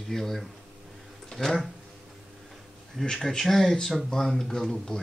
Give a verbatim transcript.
Делаем, да? Лишь качается банк голубой.